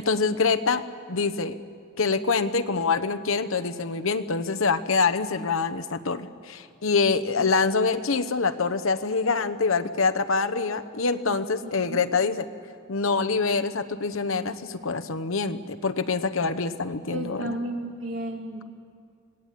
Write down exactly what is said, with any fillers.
Entonces Greta dice que le cuente, y como Barbie no quiere, entonces dice, muy bien, entonces se va a quedar encerrada en esta torre. Y eh, lanza un hechizo, la torre se hace gigante y Barbie queda atrapada arriba, y entonces eh, Greta dice, no liberes a tu prisionera si su corazón miente, porque piensa que Barbie le está mintiendo. Está mintiendo.